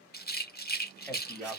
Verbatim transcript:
F B I